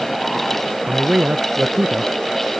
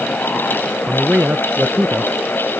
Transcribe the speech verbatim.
On the way up, La Puta